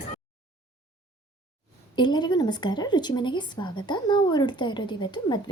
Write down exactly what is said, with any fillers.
ಎಲ್ಲರಿಗೂ ನಮಸ್ಕಾರ. ರುಚಿ ಮನೆಗೆ ಸ್ವಾಗತ. ನಾವು ಹೊರಡ್ತಾ ಇರೋದು ಇವತ್ತು ಮದುವೆ